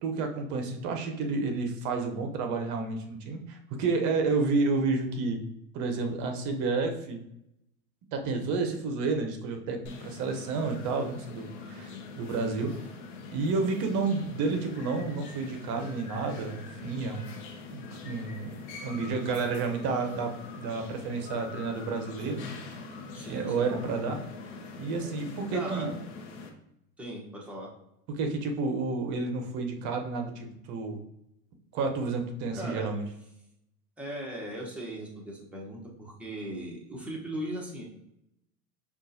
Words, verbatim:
tu que acompanha, assim, tu acha que ele, ele faz um bom trabalho realmente no time? Porque é, eu vi, eu vejo que, por exemplo, a C B F tá tendo todo esse fuzuê, né, de escolher o técnico para a seleção e tal, né, do, do Brasil. E eu vi que o nome dele, tipo, não, não foi indicado nem nada, enfim, é, a galera geralmente dá, dá, dá preferência a treinador brasileiro, ou era para dar. E assim, por que ah, que... Sim, pode falar. Por que que, tipo, o, ele não foi indicado, nada, tipo, tu... Qual é a tua visão que tu tem, assim, Cara, geralmente? É, eu sei responder essa pergunta, porque o Felipe Luiz, assim,